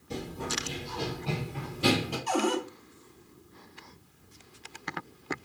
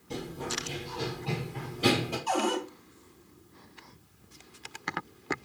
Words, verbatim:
(no speech)